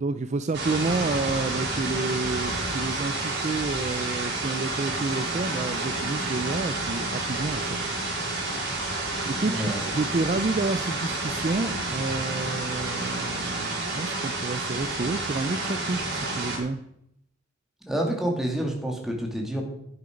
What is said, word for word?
Donc il faut simplement euh, bah, que, les, que les entités euh, qui ont l'autorité de le faire bah, définissent les lois et puis rapidement en fait. Écoute, euh... j'étais ravi d'avoir cette discussion. Euh... Je pense qu'on pourrait se retrouver sur un autre chapitre si tu veux bien. Avec grand plaisir, je pense que tout est dit.